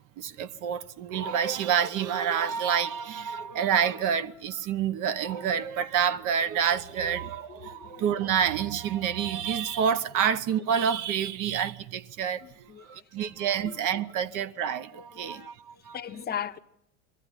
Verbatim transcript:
s- uh, forts built by Shivaji Maharaj, like Raigad, Singhgad, Pratapgarh, Rajgarh, Turna, and Shivneri. These forts are symbol of bravery, architecture, intelligence, and culture pride. Okay. Exactly.